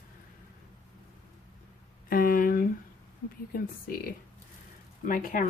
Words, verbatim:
And hope you can see my camera.